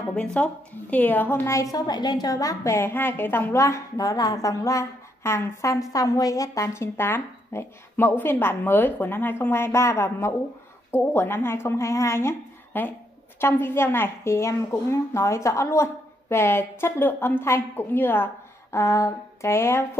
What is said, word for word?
của bên shop. Thì hôm nay shop lại lên cho bác về hai cái dòng loa, đó là dòng loa hàng Samsung Way S tám chín tám. Đấy, mẫu phiên bản mới của năm hai không hai ba và mẫu cũ của năm hai không hai hai nhé. Đấy, trong video này thì em cũng nói rõ luôn về chất lượng âm thanh cũng như là uh, cái